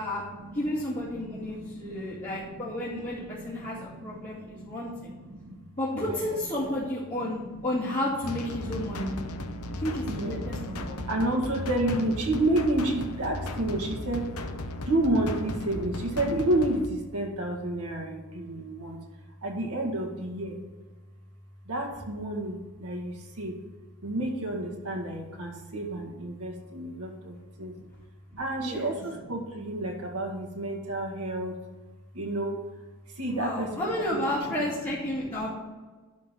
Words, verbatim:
Uh, giving somebody money to, like, but when, when the person has a problem is one thing. But putting somebody on on how to make his own money, I think is the best. And also telling him, she made him, she asked him, she said, do monthly savings. She said, even if it is ten thousand naira you want, at the end of the year, that money that you save will make you understand that you can save and invest in a lot of things. And she yes. also spoke to him like about his mental health, you know. See that wow. How many of our friends check him out?